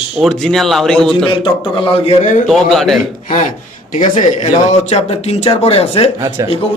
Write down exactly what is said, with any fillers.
Original Lahori কবুতর, original টকটকা লাল গিয়ারের top ব্লাডের। হ্যাঁ ঠিক আছে, এটা হচ্ছে আপনার তিন চার পরে আছে। আচ্ছা, এই